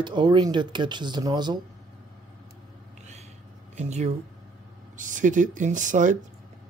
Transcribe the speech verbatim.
O-ring that catches the nozzle, and you sit it inside